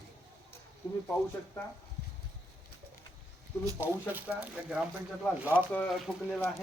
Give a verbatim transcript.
तुम्ही पाहू शकता तुम्ही पाहू शकता या ग्रामपंचायतला लॉक ठोकलेला आहे.